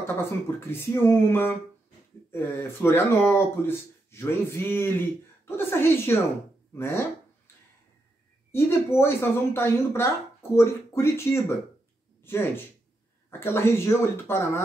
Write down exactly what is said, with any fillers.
está passando por Criciúma, é, Florianópolis, Joinville, toda essa região, né? E depois nós vamos estar indo para Curitiba. Gente, aquela região ali do Paraná,